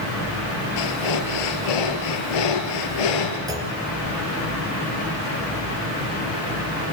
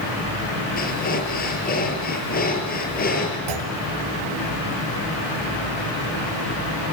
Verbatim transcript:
(no speech)